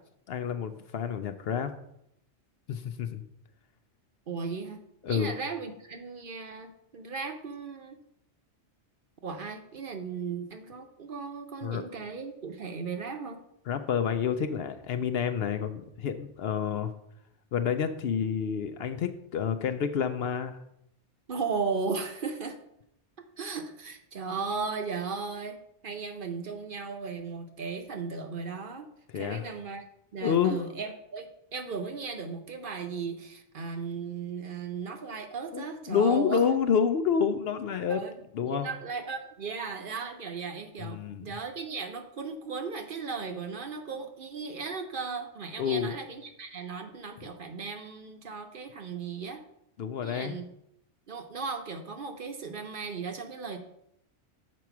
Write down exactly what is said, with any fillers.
Anh là một fan của nhạc rap. Ủa vậy hả? Ý là Ừ, rap Việt anh nghe rap của ai? Ý là anh có có có những r- cái cụ thể về rap không? rapper mà anh yêu thích là Eminem này, còn hiện ờ, gần đây nhất thì anh thích ờ, Kendrick Lamar. Ồ, trời ơi, trời ơi. Hai anh em mình chung nhau về một cái thần tượng rồi đó. Thế Kendrick à? Lamar. Ừ, Là, ừ, em em vừa mới nghe được một cái bài gì à, à, Not Like Us á. Trời đúng ơi. đúng đúng đúng, nó là ớt, Trời, đúng Not không? Like Us. Yeah, đó kiểu vậy kiểu. Trời Ừm, ơi, cái nhạc nó cuốn cuốn và cái lời của nó nó cũng ý nghĩa đó cơ. Mà em ừ, nghe nói là cái nhạc này là nó nó kiểu phải đem cho cái thằng gì á. đúng rồi Ý là đấy. đúng, đúng không, kiểu có một cái sự drama gì đó trong cái lời